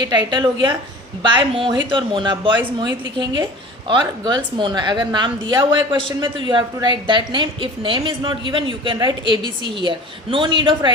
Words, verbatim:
ये टाइटल हो गया बाय मोहित और मोना। बॉयज़ मोहित लिखेंगे और गर्ल्स मोना। अगर नाम दिया हुआ है क्वेश्चन में तो you have to right that name. If name is not given you can write A B see here. No need of